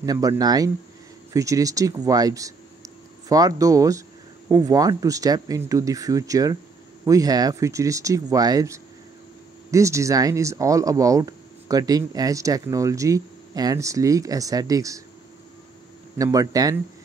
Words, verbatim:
Number nine. Futuristic vibes. For those who want to step into the future, we have futuristic vibes. This design is all about cutting edge technology and sleek aesthetics. Number ten.